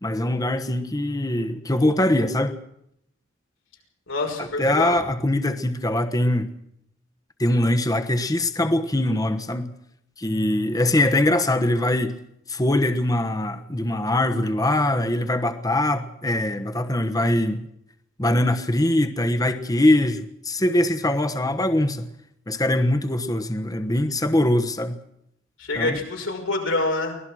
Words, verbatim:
Mas é um lugar assim que, que eu voltaria, sabe? Nossa, super Até a, legal. a comida típica lá tem, tem um lanche lá que é X Caboquinho o nome, sabe? Que, é assim, é até engraçado, ele vai folha de uma, de uma árvore lá, aí ele vai batata, é, batata não, ele vai banana frita, aí vai queijo. Você vê assim e fala, nossa, é uma bagunça. Mas, cara, é muito gostoso, assim, é bem saboroso, sabe? Chega a Então, tipo ser um podrão, né?